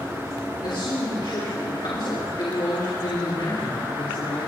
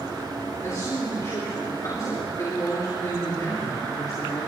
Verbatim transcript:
As soon as the church becomes a bit more